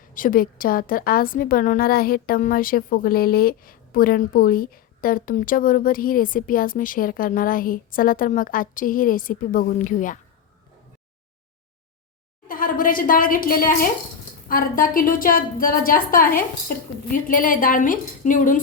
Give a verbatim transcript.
शुभेच्छा. तर आज मी बनवणार आहे टम्म असे फुगलेले पुरणपोळी. तर तुमच्याबरोबर ही रेसिपी आज मी शेअर करणार आहे. चला तर मग आजची ही रेसिपी बघून घेऊया. हरभऱ्याची डाळ घेतलेली आहे, अर्धा किलोच्या जरा जास्त आहे तर घेतलेली आहे डाळ मी निवडून.